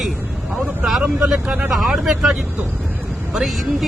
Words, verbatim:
ಅವನು ಪ್ರಾರಂಭದಲ್ಲಿ ಕನ್ನಡ ಹಾಡಬೇಕಾಗಿತ್ತು. ಬರೀ ಹಿಂದಿ